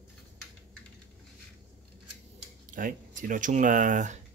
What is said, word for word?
Đấy, thì nói chung là